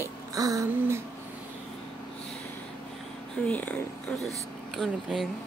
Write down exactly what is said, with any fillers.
Um, I mean, I'm, I'm just going to bed.